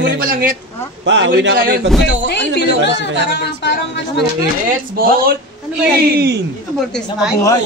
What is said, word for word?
Muli pa langit. Pa, uwi na kami. Parang ano. Let's bolt in. Ito voltage na.